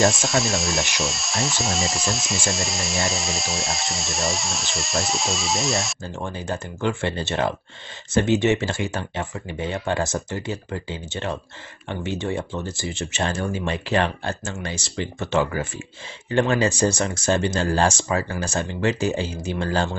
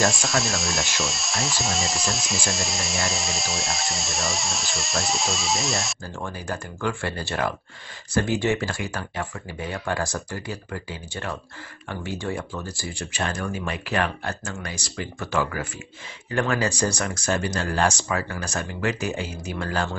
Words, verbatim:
sa kanilang relasyon. Ayon sa mga netizens, minsan na rin nangyari ang ganitong reaction ni Gerald nang isurprise ito ni Bea na noon ay dating girlfriend ni Gerald. Sa video ay pinakita ang effort ni Bea para sa thirtieth birthday ni Gerald. Ang video ay uploaded sa YouTube channel ni Mike Yang at ng Nice Print Photography. Ilang mga netizens ang nagsabi na last part ng nasabing birthday ay hindi man lamang